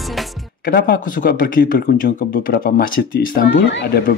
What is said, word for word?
Kenapa aku suka pergi berkunjung ke beberapa masjid di Istanbul? Ada beberapa